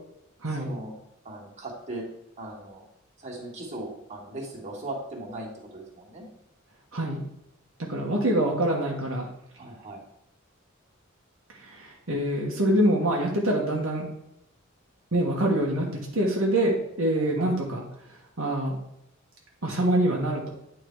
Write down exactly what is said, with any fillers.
はい、そのあの買ってあの最初に基礎をあのレッスンで教わってもないってことですもんね。はい、だから訳がわからないから、はいはい、えー、それでもまあやってたらだんだんね分かるようになってきて、それで、えー、なんとかあ様にはなると